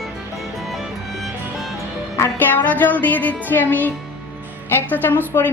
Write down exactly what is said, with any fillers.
আর কেওড়া জল দিয়ে দিচ্ছি আমি এক চা চামচ পরিমাণ।